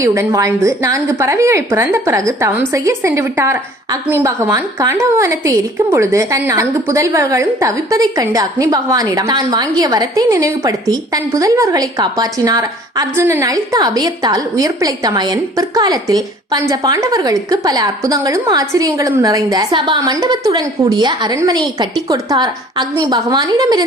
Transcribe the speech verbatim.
உடன் வாழ்ந்து நான்கு பறவைகள் பிறந்த பிறகு தவம் செய்ய சென்று விட்டார். அக்னி பகவான் காண்டவனத்தை எரிக்கும் பொழுது தன் நான்கு புதல்வர்களும் தவிப்பதைக் கண்டு அக்னி பகவானிடம் தான் வாங்கிய வரத்தை நினைவுபடுத்தி தன் புதல்வர்களை காப்பாற்றினார். அர்ஜுனன் அளித்த அபயத்தால் உயிர் பிழைத்த மயன் பிற்காலத்தில் பஞ்ச பாண்டவர்களுக்கு பல அற்புதங்களும் ஆச்சரியங்களும் நிறைந்த சபா மண்டபத்துடன் கூடிய அரண்மனையை கட்டி கொடுத்தார். அக்னி பகவானிடமிருந்து